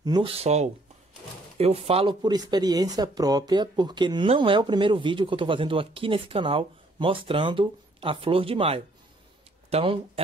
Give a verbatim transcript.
no sol. Eu falo por experiência própria, porque não é o primeiro vídeo que eu estou fazendo aqui nesse canal mostrando a flor de maio. Então,